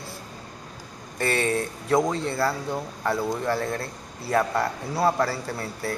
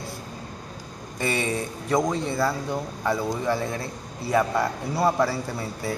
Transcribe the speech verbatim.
Eh, yo voy llegando al Orgullo Alegre y apa no aparentemente